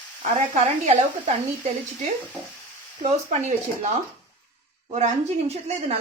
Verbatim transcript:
அரை கரண்டி அளவுக்கு தண்ணி தெளிச்சுட்டு க்ளோஸ் பண்ணி வச்சிடலாம். ஒரு அஞ்சு நிமிஷத்துல இது